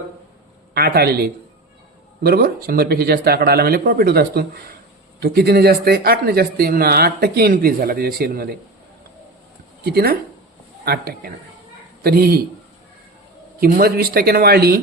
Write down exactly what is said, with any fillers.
आठ आलेले आहेत, बरोबर. शंभर पेक्षा जास्त आकडा आला म्हणजे प्रॉफिट होत असतो. तो कितीने जास्त आहे? आठने जास्त आहे, म्हणून आठ टक्के इन्क्रीज झाला त्याच्या शेअरमध्ये. किती ना? आठ टक्क्यानं. तरीही किंमत वीस टक्क्यानं वाढली